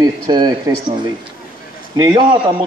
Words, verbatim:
Kristnon liitto. Niin johata